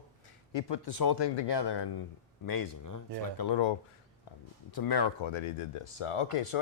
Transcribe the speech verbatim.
he put this whole thing together, and amazing, huh? It's yeah. like a little, um, it's a miracle that he did this. So, okay, so